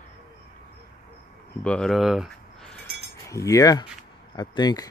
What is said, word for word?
But uh yeah, I think